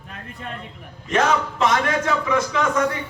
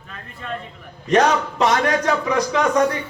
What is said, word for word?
या पाण्याच्या प्रश्नासाठी